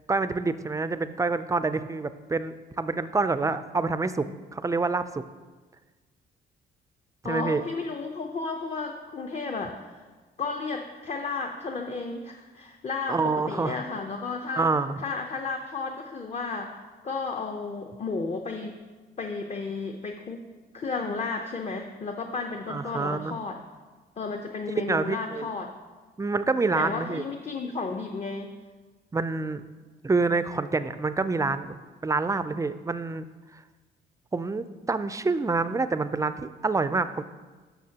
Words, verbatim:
ก้อยมันจะเป็นดิบใช่ไหมจะเป็นก้อยก้อนๆแต่นี่คือแบบเป็นทำเป็นก้อนๆก่อนว่าเอาไปทำให้สุกเขาก็เรียกว่าลาบสุกใช่ไหมพี่พี่ไม่รู้เพราะเพราะว่าเพราะว่ากรุงเทพอ่ะก็เรียกแค่ลาบเท่านั้นเองลาบปกติเนี่ยค่ะแล้วก็ถ้าถ้าถ้าลาบทอดก็คือว่าก็เอาหมูไปไปไปไปคลุกเครื่องลาบใช่ไหมแล้วก็ปั้นเป็นก้อนๆแล้วทอดเออมันจะเป็นเมนูลาบทอดมันก็มีร้านนะพี่ไม่กินของดิบไงมันคือในขอนแก่นเนี่ยมันก็มีร้านเป็นร้านลาบเลยพี่มันผมจำชื่อร้านไม่ได้แต่มันเป็นร้านที่อร่อยมากผม